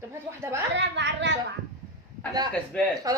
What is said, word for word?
طب هات واحده بقى. الرابعه الرابعه انا كسبان.